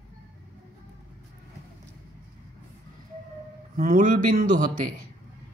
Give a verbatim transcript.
मूलबिंदु हते